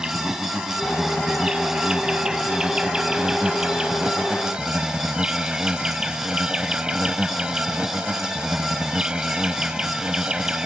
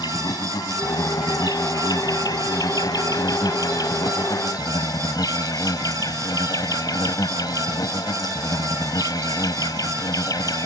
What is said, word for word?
(no speech)